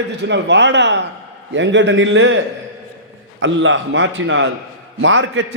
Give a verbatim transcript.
சொன்னால் வாடா எங்கிட்ட நில்லு. அல்லாஹ் மாற்றினால் மார்க்க